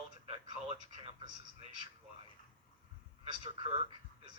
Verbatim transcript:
at college campuses nationwide. Mister Kirk is